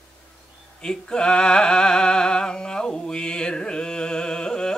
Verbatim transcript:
ikang wir